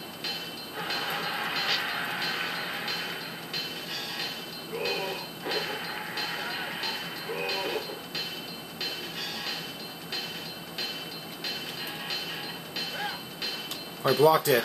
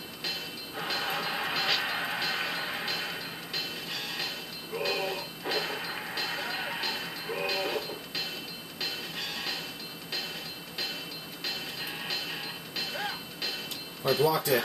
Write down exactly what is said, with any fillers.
I blocked it.